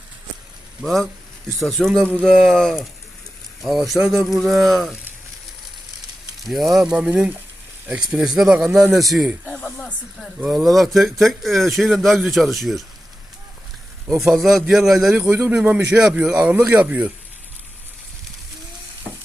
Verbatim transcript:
Bak istasyon da burada. Ağaçlar da burada. Ya Mami'nin ekspresine bak anneannesi. Eyvallah süper. Vallahi bak tek, tek e, şeyle daha güzel çalışıyor. O fazla diğer rayları koyduk mu Mami şey yapıyor, ağırlık yapıyor.